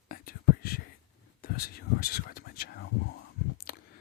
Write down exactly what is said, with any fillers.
I do appreciate those of you who are subscribed to my channel who um,